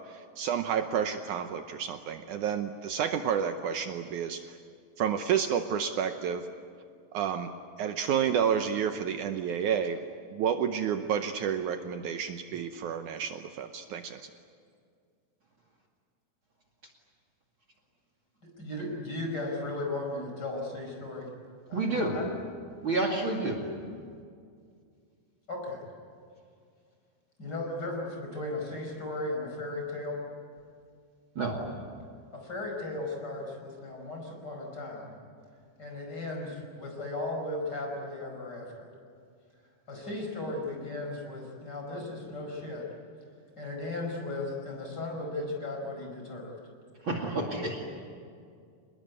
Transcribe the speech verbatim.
some high pressure conflict or something. And then the second part of that question would be is, from a fiscal perspective, um, at a trillion dollars a year for the N D A A, what would your budgetary recommendations be for our national defense? Thanks, Anson. You, do you guys really want me to tell a sea story? We do. We actually do. Okay. You know the difference between a sea story and a fairy tale? No. A fairy tale starts with now once upon a time, and it ends with they all lived happily ever after. A sea story begins with now this is no shit, and it ends with and the son of a bitch got what he deserved. Okay.